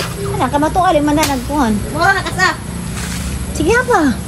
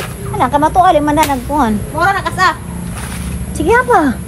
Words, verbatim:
Wala ka matuali man na nagkuhan. Wala na ka sa. Sige apa?